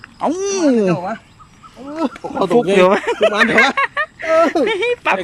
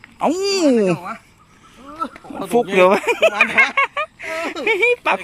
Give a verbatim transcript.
เอ้าฟุกเดี๋ยวปาก